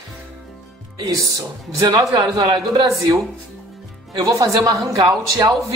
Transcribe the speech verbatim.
Isso, dezenove horas no horário do Brasil, eu vou fazer uma hangout ao vivo.